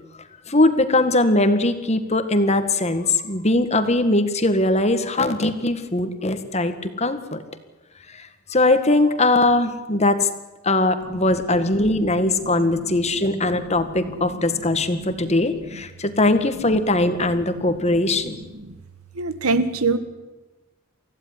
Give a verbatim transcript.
Food becomes a memory keeper in that sense. Being away makes you realize how deeply food is tied to comfort. So I think uh, that's uh, was a really nice conversation and a topic of discussion for today. So thank you for your time and the cooperation. Yeah, thank you.